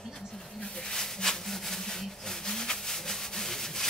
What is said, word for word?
你很幸运，那个我们昨天的东西，所以